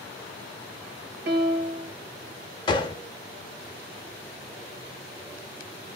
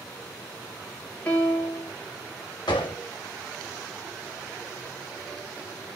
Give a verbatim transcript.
(no speech)